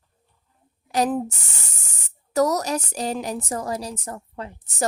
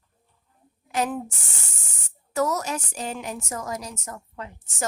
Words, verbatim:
and S T O S N, and so on and so forth. So